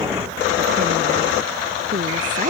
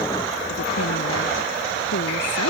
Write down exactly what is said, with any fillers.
Please.